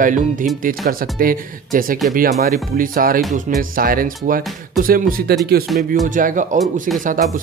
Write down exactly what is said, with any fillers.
Volume धीम तेज कर सकते हैं। जैसे कि अभी हमारी पुलिस आ रही तो उसमें सायरेंस हुआ है, तो सेम उसी तरीके उसमें भी हो जाएगा और उसी के साथ आप